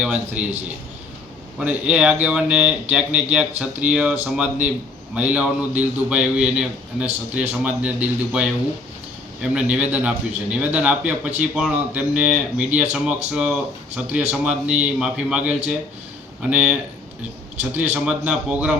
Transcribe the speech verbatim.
આગેવાન શ્રી છીએ, પણ એ આગેવાનને ક્યાંક ને ક્યાંક ક્ષત્રિય સમાજની મહિલાઓનું દિલ દુભાય એવું એને અને ક્ષત્રિય સમાજને દિલ દુભાય એવું એમને નિવેદન આપ્યું છે. નિવેદન આપ્યા પછી પણ તેમને મીડિયા સમક્ષ ક્ષત્રિય સમાજની માફી માગેલ છે અને ક્ષત્રિય સમાજના પ્રોગ્રામ